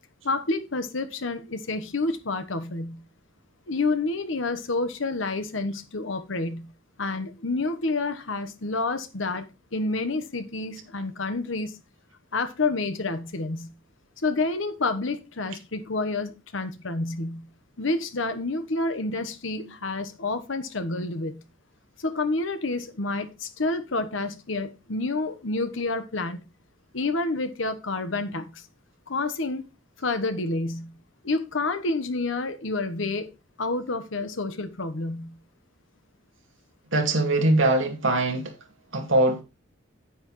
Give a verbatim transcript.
Public perception is a huge part of it. You need a social license to operate, and nuclear has lost that in many cities and countries after major accidents. So, gaining public trust requires transparency, which the nuclear industry has often struggled with. So, communities might still protest a new nuclear plant even with a carbon tax, causing further delays. You can't engineer your way out of a social problem. That's a very valid point about